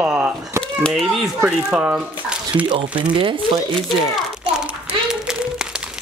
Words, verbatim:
Aw, Navy's pretty pumped. Should we open this? What is it?